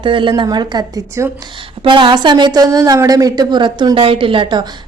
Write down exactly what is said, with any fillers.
അതെല്ലാം നമ്മൾ കത്തിച്ചു. അപ്പോൾ ആ സമയത്തൊന്നും നമ്മുടെ മിട്ട് പുറത്തുണ്ടായിട്ടില്ല കേട്ടോ.